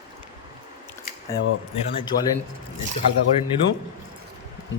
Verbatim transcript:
দেখো এখানে জলে একটু হালকা করে নিলুম,